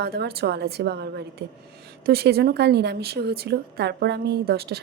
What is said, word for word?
খাওয়া দাওয়ার চল আছে বাবার বাড়িতে, তো সেজন্য কাল নিরামিষই হয়েছিল। তারপর আমি দশটা